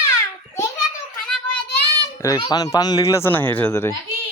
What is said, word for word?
পানি পানি লিখলে আছে না হেঁটে রে